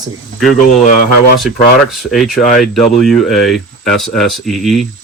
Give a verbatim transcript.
Google uh, Hiwassee Products, H I W A S S E E.